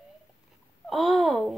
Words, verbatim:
Oh.